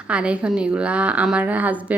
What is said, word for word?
আর এখন এগুলা আমার হাজবেন্ড